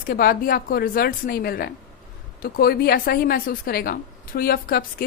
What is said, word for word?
के बाद भी आपको रिजल्ट्स नहीं मिल रहे हैं, तो कोई भी ऐसा ही महसूस करेगा। थ्री ऑफ कप्स के